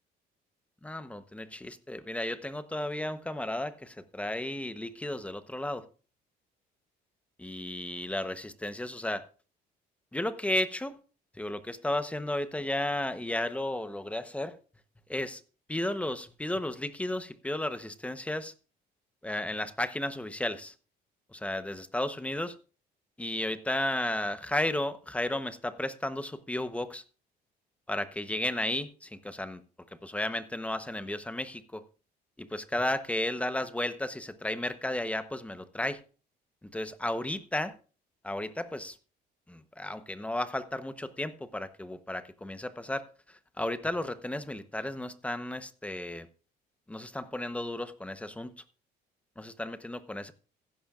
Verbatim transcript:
No, no tiene chiste. Mira, yo tengo todavía un camarada que se trae líquidos del otro lado. Y las resistencias, o sea, yo lo que he hecho, digo, lo que estaba haciendo ahorita ya y ya lo logré hacer, es pido los, pido los líquidos y pido las resistencias eh, en las páginas oficiales. O sea, desde Estados Unidos. Y ahorita Jairo, Jairo me está prestando su P O Box para que lleguen ahí, sin que, o sea, porque pues obviamente no hacen envíos a México. Y pues cada que él da las vueltas y se trae merca de allá, pues me lo trae. Entonces, ahorita, ahorita pues, mm, aunque no va a faltar mucho tiempo para que, para que comience a pasar, ahorita los retenes militares no están, este, no se están poniendo duros con ese asunto. No se están metiendo con ese.